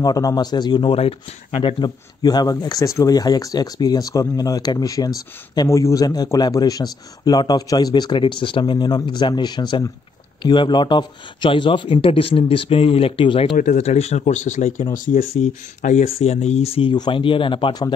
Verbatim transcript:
autonomous, as you know, right? And that you, know, you have access to very high ex experience, you know, academicians, M O Us and uh, collaborations, lot of choice-based credit system in, you know, examinations, and you have lot of choice of interdisciplinary electives, right? So it is a traditional courses like, you know, C S C, I S C and the E C you find here, and apart from that,